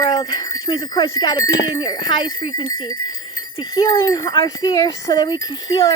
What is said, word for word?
world, which means, of course, you got to be in your highest frequency to healing our fears so that we can heal